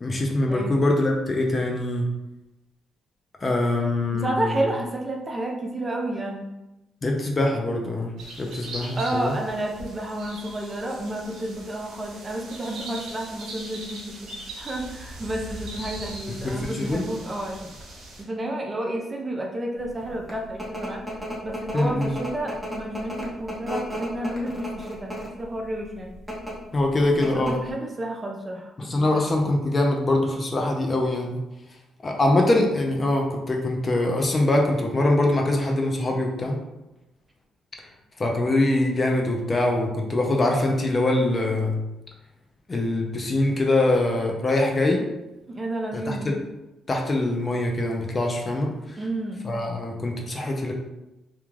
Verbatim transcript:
مش اسم باركور برضو. لعبت ايه تاني؟ بصراحة حلو، أم... حاساك لعبت حاجات كتيرة قوي يعني. لعبت سباحة برضو، اه لعبت سباحة اه انا شوية. لعبت سباحة وانا صغيرة، ما كنتش بطيقها خالص، انا بس كنت بحب حوار السباحة عشان بس انزل فيه كتير. بس مش عشان حاجة تانية، بس انا كنت كنت بحبه تشوفي. اه عشان عشان دايما اللي هو ايه الصيف بيبقى كده كده ساحل وبتاع فقشطة تمام. بس اللي هو في أمم. الشتاء ما مش نفسك وتلعب تقولي ان انا نزلت في الشتاء، بحس ده حوار روش يعني. هو كده كده فمش اه. بحب السباحة خالص بصراحة. بس انا اصلا كنت جامد برضو في السباحة دي قوي يعني. عامة يعني اه كنت كنت اصلا بقى كنت بتمرن برضو مع كذا حد من صحابي وبتاع. فكانوا لي جامد وبتاع، وكنت باخد عارفة انتي اللي هو ال- البسين كده رايح جاي. ايه ده لذيذ. تحت ال... تحت المية كده ما بيطلعش، فاهمة؟ امم. فكنت بصحتي